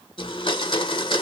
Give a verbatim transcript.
(no speech)